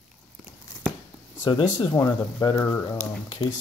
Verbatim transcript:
So this is one of the better um, case